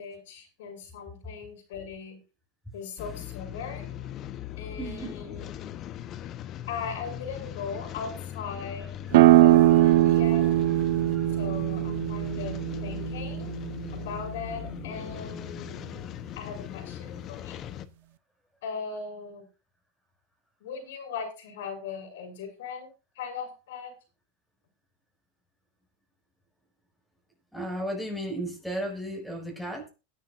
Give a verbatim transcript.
Which in some things, but it is so severe. And I, I didn't go outside yet, so I'm kind of thinking about that. And I have a question for you. Uh, would you like to have a, a different kind of pet? Uh, what do you mean instead of the of the cat?